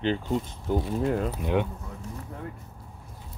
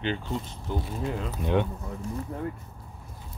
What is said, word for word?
Det er puttet dumt, ja. Ja.